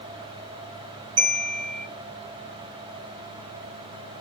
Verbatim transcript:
(no speech)